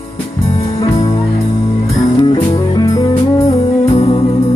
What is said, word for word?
(no speech)